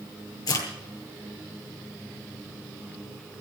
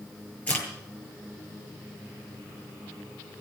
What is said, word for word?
(no speech)